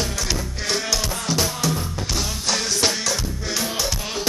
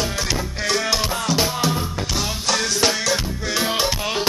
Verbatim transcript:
(no speech)